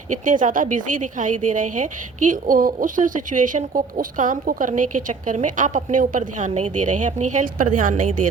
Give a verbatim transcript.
इतने ज़्यादा बिजी दिखाई दे रहे हैं कि उस सिचुएशन को, उस काम को करने के चक्कर में आप अपने ऊपर ध्यान नहीं दे रहे हैं, अपनी हेल्थ पर ध्यान नहीं दे रहे हैं।